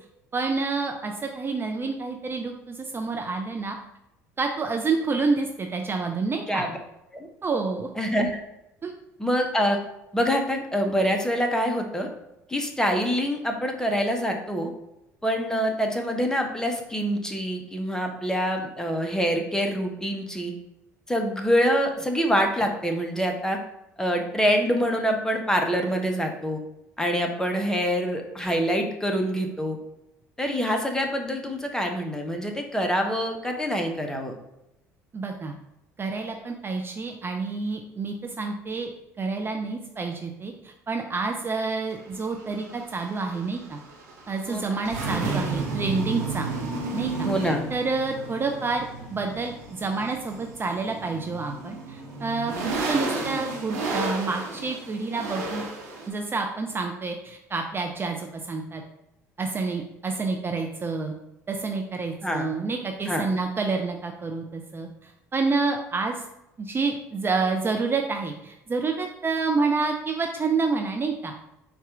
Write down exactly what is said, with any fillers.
पण अ, असं काही नवीन काहीतरी लूक तुझं समोर आलं ना, का तू अजून खुलून दिसते त्याच्यामधून नाही क्या का? बात है! हो. मग अ, बघा आता अ, बऱ्याच वेळेला काय होतं, की स्टायलिंग आपण करायला जातो, पण अ, त्याच्यामध्ये ना आपल्या स्किनची किंवा आपल्या अ, हेअर केअर रूटीनची सगळं सगळी वाट लागते. म्हणजे आता अ, ट्रेंड म्हणून आपण पार्लरमध्ये जातो आणि आपण हेअर हायलाइट करून घेतो. तर ह्या सगळ्याबद्दल तुमचं काय म्हणणं आहे? म्हणजे ते करावं का ते नाही करावं? बघा, करायला पण पाहिजे आणि मी तर सांगते करायला नाहीच पाहिजे ते. पण आज अ, जो तरीका चालू आहे नाही का, अ, जो हो ना. जमाना चालू आहे ट्रेंडिंगचा नाही का, हो ना. तर अ, थोडंफार बदल जमान्यासोबत चालायला पाहिजे हो आपण. अ, फक्त नुसत्या पुढ अ, मागची पिढीला बघून जसं आपण सांगतोय का आपले आजी-आजोबा सांगतात, "असं नाही, असं नाही करायचं, तसं नाही हां. करायचं," नाही का, हां. "केसांना कलर नका करू," तसं. पण अ, आज जी ज जरूरत आहे, जरूरत अ, म्हणा किंवा छंद म्हणा नाही का,